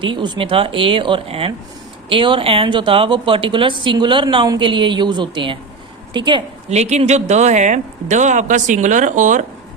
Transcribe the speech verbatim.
थी, उसमें था ए और एन। ए और एन जो था वो पर्टिकुलर सिंगुलर नाउन के लिए यूज होते हैं, ठीक है। लेकिन जो द है, द आपका सिंगुलर और